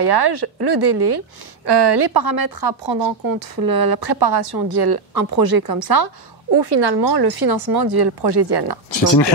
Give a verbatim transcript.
le délai, euh, les paramètres à prendre en compte, la, la préparation d'un projet comme ça, ou finalement le financement du projet d'I A N A.